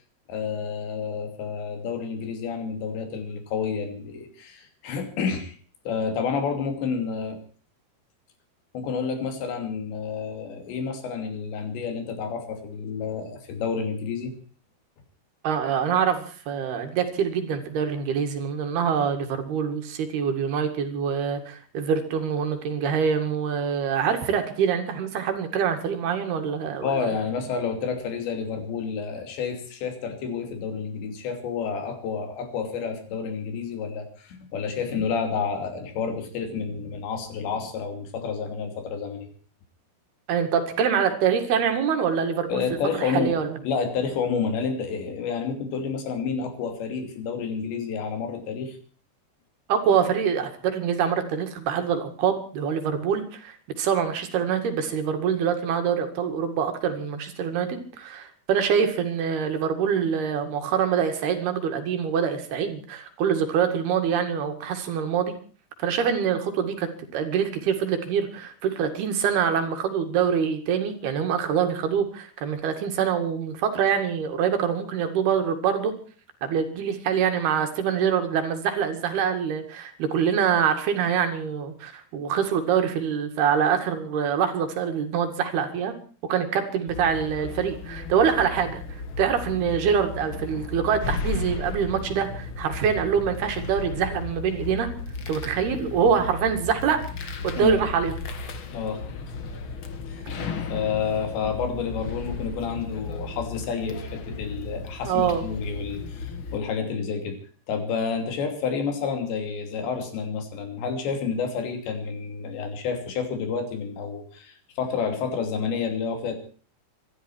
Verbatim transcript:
آه، فالدوري الإنجليزي يعني من الدوريات القوية اللي آه، طب أنا برضو ممكن ممكن أقول لك مثلا آه، إيه مثلا الأندية اللي أنت تعرفها في ال- في الدوري الإنجليزي؟ آه آه، انا اعرف آه، انديه كتير جدا في الدوري الانجليزي، من ضمنها ليفربول والسيتي واليونايتد وايفرتون ونوتنجهام، وعارف فرق كتير. يعني انت مثلا حابب نتكلم عن فريق معين ولا اه ولا يعني مثلا لو قلت لك فريق زي ليفربول، آه، شايف شايف ترتيبه ايه في الدوري الانجليزي؟ شايف هو اقوى اقوى فرقه في الدوري الانجليزي، ولا ولا شايف انه لا، ده الحوار بيختلف من من عصر لعصر او من فتره زمنيه لفتره زمنيه؟ انت بتتكلم على التاريخ يعني عموما، ولا ليفربول في الفتره التاريخ الحاليه عموما، ولا؟ لا التاريخ عموما. هل انت يعني ممكن تقول لي مثلا مين اقوى فريق في الدوري الانجليزي على مر التاريخ؟ اقوى فريق في الدوري الانجليزي على مر التاريخ بعدد الالقاب هو ليفربول، بتساوي مع مانشستر يونايتد، بس ليفربول دلوقتي معاه دوري ابطال اوروبا اكتر من مانشستر يونايتد. فانا شايف ان ليفربول مؤخرا بدا يستعيد مجده القديم، وبدا يستعيد كل ذكريات الماضي يعني، او تحسن الماضي. فانا شايف ان الخطوه دي كانت اتاجلت كتير، فضلت كتير، فضلت ثلاثين سنه على ما خدوا الدوري تاني. يعني هم اخر دوري خدوه كان من ثلاثين سنه، ومن فتره يعني قريبه كانوا ممكن ياخدوه بر- برضه قبل الجيل الحالي يعني، مع ستيفن جيرارد لما الزحلق الزحلقه اللي اللي كلنا عارفينها يعني. وخسروا الدوري في ال... على اخر لحظه بسبب ان هو اتزحلق فيها، وكان الكابتن بتاع الفريق. ده اقول لك على حاجه، تعرف ان جيرارد في اللقاء التحفيزي قبل الماتش ده حرفيا قال لهم ما ينفعش الدوري يتزحلق من ما بين ايدينا؟ انت متخيل؟ وهو حرفيا اتزحلق والدوري راح عليه. اه. ف- فبرضه ليفربول ممكن يكون عنده حظ سيء في حته ال- حسم اه الدوري وال- والحاجات اللي زي كده. طب آه، انت شايف فريق مثلا زي زي ارسنال مثلا، هل شايف ان ده فريق كان من يعني شايف شافه دلوقتي من او الفتره الفتره الزمنيه اللي هو فيها